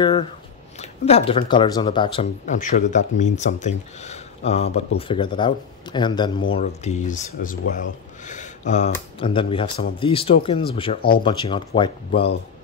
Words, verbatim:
And they have different colors on the back, so I'm, I'm sure that that means something, uh, but we'll figure that out. And then more of these as well. Uh, and then we have some of these tokens, which are all bunching out quite well